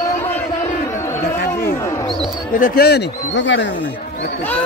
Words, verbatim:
এটা কে জানি